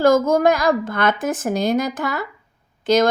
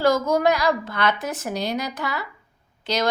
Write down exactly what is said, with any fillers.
लोगों में अब भ्रातृ स्नेह न था, केवल